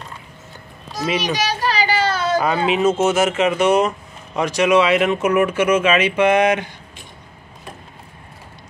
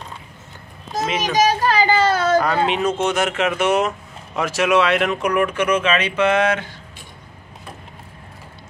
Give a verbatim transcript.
मीनू, आप मीनू को उधर कर दो और चलो आयरन को लोड करो गाड़ी पर।